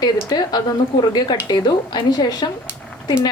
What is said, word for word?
ചെയ്തിട്ട് അതൊന്ന് കുറുകെ കട്ട് ചെയ്തു. അതിനുശേഷം തിന്നാൻ